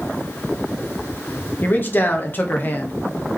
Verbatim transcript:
He reached down and took her hand.